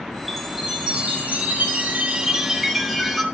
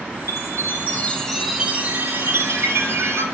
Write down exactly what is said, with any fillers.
(no speech)